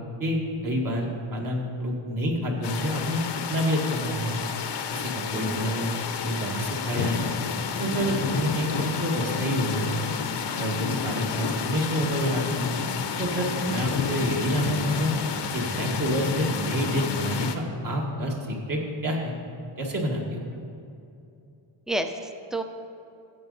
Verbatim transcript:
ये कई बार खाना लोग नहीं खाते होंगे और उन्हें कितना भी अच्छा लगता है, किसी का कोई उन्होंने अपनी बाहर से खाया है, तो सर उन्होंने एक तो वैसा ही होगा। और जब खाने का हमेशा होता है बनाते हैं, तो सर मैं आपसे यही जानना चाहूँगा कि बैक टू वर्क में नई डिश बनाने का आपका सीक्रेट क्या है? कैसे बनाती हो? यस। तो